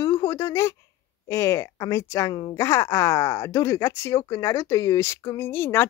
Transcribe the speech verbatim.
言うほどね、えー、アメちゃんが、あドルが強くなるという仕組みになっ